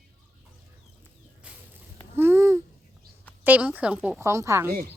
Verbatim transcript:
เต็มเครื่องปลูกของผัง